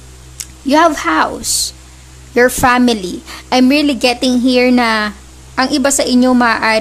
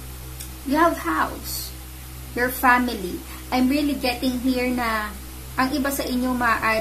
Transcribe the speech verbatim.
You have house, your family. I'm really getting here na ang iba sa inyo maaari